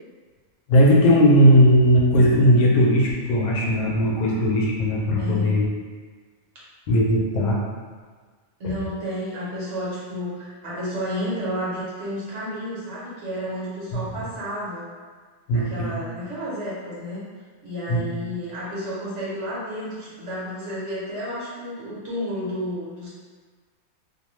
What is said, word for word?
Deve ter um, uma coisa, um guia turístico, que eu acho, né? Alguma coisa turística, né? Para poder visitar. Não tem a pessoa, tipo, a pessoa entra lá dentro, tem uns caminhos, sabe? Que era onde o pessoal passava naquela, naquelas épocas, né? E aí a pessoa consegue ir lá dentro, tipo, dá pra você ver até, eu acho que o, o túmulo do, do